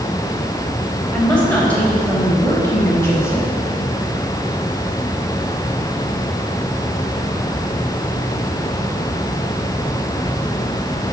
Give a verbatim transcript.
I must not take you from your work here, Joseph.